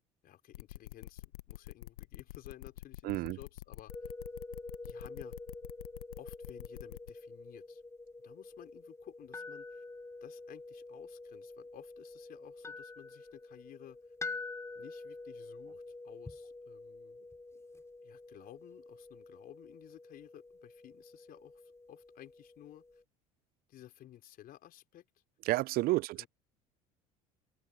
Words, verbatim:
ja, okay, Intelligenz muss ja irgendwo gegeben sein natürlich in diesen Mhm. Jobs, aber die haben ja oft werden die damit definiert. Da muss man irgendwo gucken, dass man das eigentlich ausgrenzt, weil oft ist es ja auch so, dass man sich eine Karriere nicht wirklich sucht aus ähm, ja, Glauben, aus einem Glauben in diese Karriere. Bei vielen ist es ja auch oft eigentlich nur dieser finanzielle Aspekt. Ja, absolut. Tot